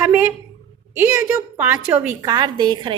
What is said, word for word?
हमें ये जो पांचों विकार देख रहे